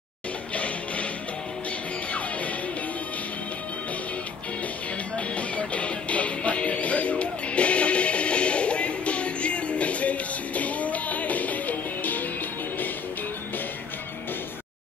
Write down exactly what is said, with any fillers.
(no speech)